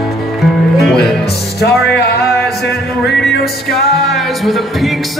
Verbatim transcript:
When starry eyes and radio skies with a peak